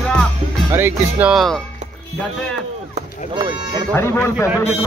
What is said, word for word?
हरे कृष्णा। हरि बोल।